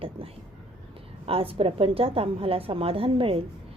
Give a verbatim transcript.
नाही. आज प्रपंचात आम्हाला समाधान मिळेल